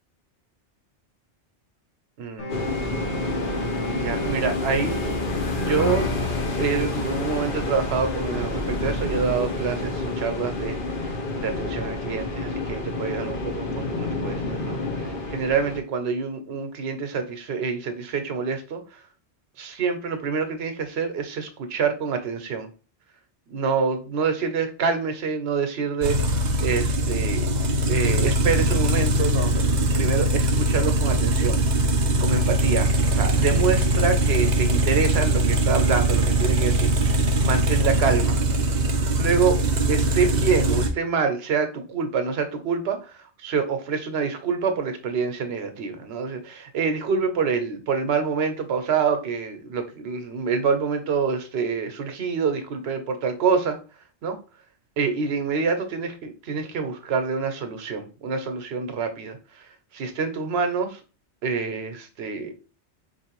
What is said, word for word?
Mm, ya, mira, ahí yo en un momento he trabajado con respecto a eso, yo he dado clases o charlas de, de atención al cliente, así que te puede dar un poco con tu respuesta, ¿no? Generalmente cuando hay un, un cliente satisfe- eh, insatisfecho, molesto, siempre lo primero que tienes que hacer es escuchar con atención. No, no decirle cálmese, no decirle este, eh, espérese un momento, no, no. Primero escucharlo con atención, con empatía. O sea, demuestra que te interesa lo que está hablando, lo que tiene que decir. Mantén la calma. Luego, esté bien o esté mal, sea tu culpa, no sea tu culpa, se ofrece una disculpa por la experiencia negativa, ¿no? O sea, eh, disculpe por el, por el mal momento pausado, que, lo, que- el mal momento este, surgido, disculpe por tal cosa, ¿no? Eh, y de inmediato tienes que, tienes que buscar de una solución, una solución rápida. Si está en tus manos, eh, este,